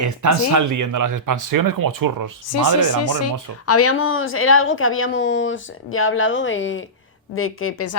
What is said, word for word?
Están ¿Sí? saliendo las expansiones como churros. Sí, Madre sí, del amor sí, hermoso. Sí. Habíamos, era algo que habíamos ya hablado de, de que pensábamos